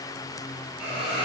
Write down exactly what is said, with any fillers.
(no speech)